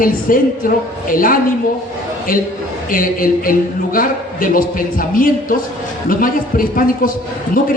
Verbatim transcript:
el centro, el ánimo, el, el, el, el lugar de los pensamientos. Los mayas prehispánicos no creían